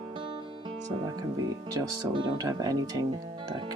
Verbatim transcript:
so that can be just so we don't have anything that